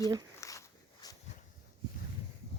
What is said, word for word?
you.